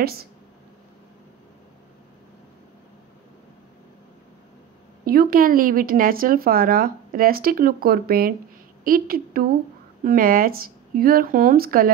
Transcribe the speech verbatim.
You can leave it natural for a rustic look or paint it to match your home's color.